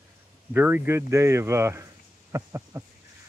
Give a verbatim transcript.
very good day of uh,